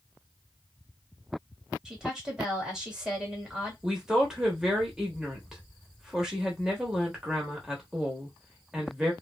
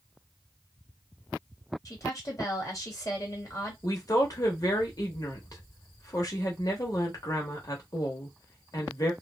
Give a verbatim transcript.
She touched a bell as she said in an odd... We thought her very ignorant, for she had never learnt grammar at all, and very...